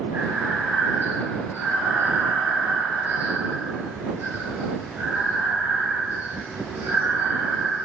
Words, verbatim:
(no speech)